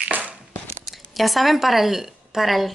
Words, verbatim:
Ya saben, para el, para el